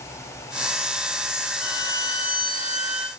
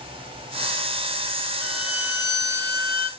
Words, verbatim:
(no speech)